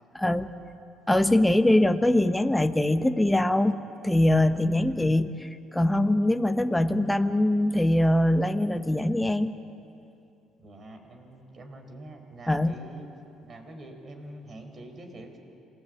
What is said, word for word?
Ừ, ừ, suy nghĩ đi rồi có gì nhắn lại chị, thích đi đâu thì, ờ, thì nhắn chị, còn hông nếu mà thích vào trung tâm thì, ờ, Lan rồi chị dẫn đi ăn. Dạ, em cảm ơn chị nha. Nào Ừ. chị nào có gì em hẹn chị giới thiệu